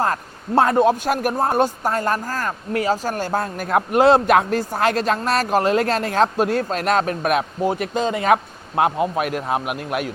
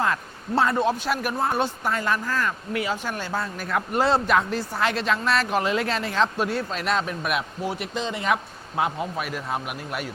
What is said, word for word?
บาทมาดูออปชันกันว่ารถสไตล์ล้านห้ามีออปชันอะไรบ้างนะครับเริ่มจากดีไซน์กระจังหน้าก่อนเลยเลยกันนะครับตัวนี้ไฟหน้าเป็นแบบโปรเจคเตอร์นะครับมาพร้อมไฟเดย์ไทม์ running light อยู่